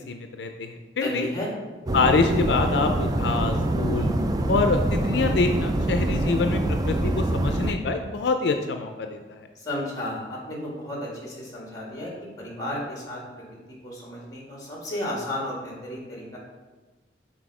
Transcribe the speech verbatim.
सीमित रहते हैं। फिर भी कभी है? बारिश के बाद आप घास, फूल और तितलियां देखना शहरी जीवन में प्रकृति को समझने का एक बहुत ही अच्छा मौका देता है। समझा। आपने तो बहुत अच्छे से समझा दिया कि परिवार के साथ प्रकृति को समझने का सबसे आसान और बेहतरीन तरीका